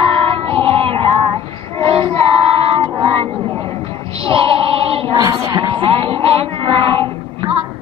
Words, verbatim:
Shade on my head, it's my